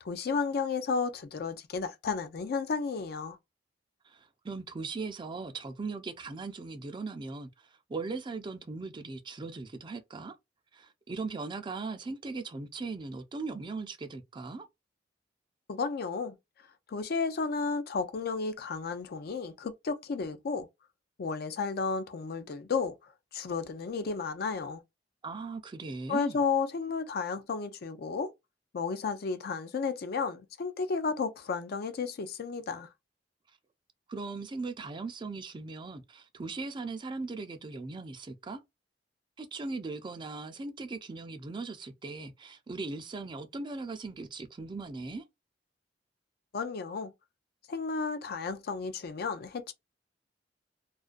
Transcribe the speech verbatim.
도시 환경에서 두드러지게 나타나는 현상이에요. 그럼 도시에서 적응력이 강한 종이 늘어나면 원래 살던 동물들이 줄어들기도 할까? 이런 변화가 생태계 전체에는 어떤 영향을 주게 될까? 그건요, 도시에서는 적응력이 강한 종이 급격히 늘고 원래 살던 동물들도 줄어드는 일이 많아요. 아, 그래. 그래서 생물 다양성이 줄고 먹이사슬이 단순해지면 생태계가 더 불안정해질 수 있습니다. 그럼 생물 다양성이 줄면 도시에 사는 사람들에게도 영향이 있을까? 해충이 늘거나 생태계 균형이 무너졌을 때 우리 일상에 어떤 변화가 생길지 궁금하네. 그건요, 생물 다양성이 줄면 해충